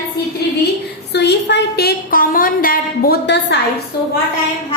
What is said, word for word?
C three B. So if I take common that both the sides, so what I am